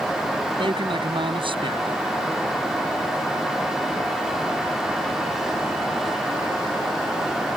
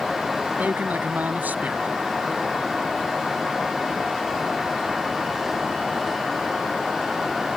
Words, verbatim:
Waiting at the man of speed.